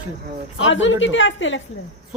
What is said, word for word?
अजून किती असतील असलं?